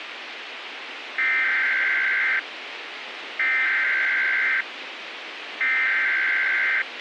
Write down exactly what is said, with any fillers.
(no speech)